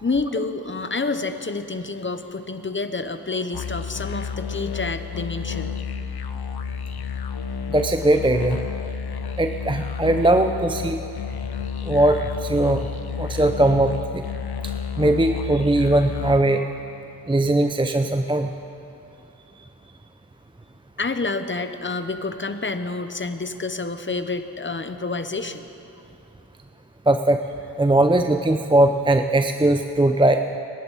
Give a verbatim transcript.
Me too. Uh, I was actually thinking of putting together a playlist of some of the key track they mentioned. That's a great idea. I'd, I'd love to see what's your what's your come up with. Maybe could we even have a listening session sometime? I'd love that uh, we could compare notes and discuss our favorite uh, improvisation. Perfect. I'm always looking for an excuse to try